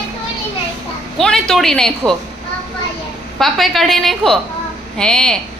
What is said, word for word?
કોણે તોડી નાખ્યો? પાપાએ કાઢી નાખ્યો? હે